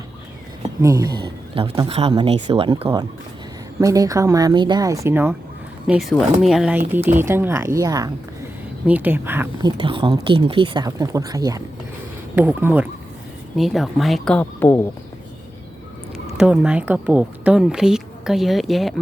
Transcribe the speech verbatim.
นี่เราต้องเข้ามาในสวนก่อนไม่ได้เข้ามาไม่ได้สิเนาะในสวนมีอะไรดีๆตั้งหลายอย่างมีแต่ผักมีแต่ของกินพี่สาวเป็นคนขยันปลูกหมดนี่ดอกไม้ก็ปลูกต้นไม้ก็ปลูกต้นพริกก็เยอะแยะ